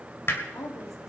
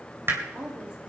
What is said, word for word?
Always